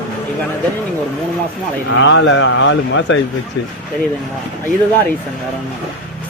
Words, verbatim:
இதுக்கானது நீங்கள் ஒரு மூணு மாதமாக அலையிறீங்க. நாலு நாலு மாதம் ஆகி போச்சு. தெரியுதுங்களா? இதுதான் ரீசன், வேற ஒன்றும்.